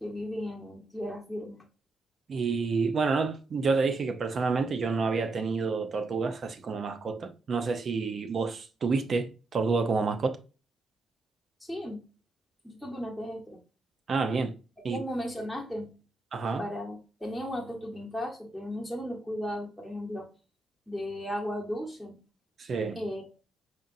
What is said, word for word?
que vivían tierras firmes. Y bueno, ¿no? Yo te dije que personalmente yo no había tenido tortugas así como mascota. No sé si vos tuviste tortuga como mascota. Sí, yo tuve una terrestre. Ah, bien. Y, Como mencionaste, ajá, para tener una tortuga en casa, te menciono los cuidados, por ejemplo, de agua dulce. sí, Eh,